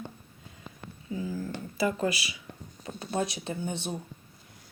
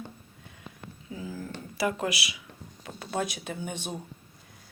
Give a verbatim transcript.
Також, бачите, внизу